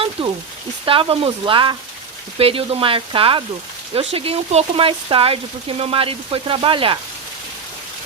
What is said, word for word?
Enquanto estávamos lá, o período marcado, eu cheguei um pouco mais tarde, porque meu marido foi trabalhar.